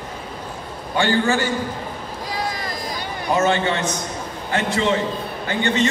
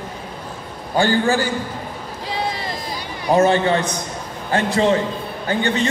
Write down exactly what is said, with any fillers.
Are you ready? Yeah. All right, guys, enjoy. I'm giving you